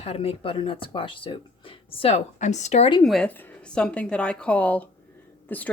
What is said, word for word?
how to make butternut squash soup. So I'm starting with something that I call the straight